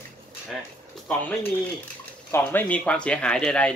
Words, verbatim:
นะกล่องไม่มีกล่องไม่มีความเสียหายใดๆ